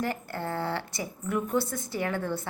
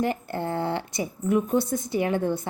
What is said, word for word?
glucose test ചെയ്യാനുള്ള ദിവസം